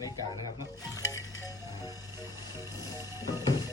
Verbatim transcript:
ในกลางนะครับเนาะ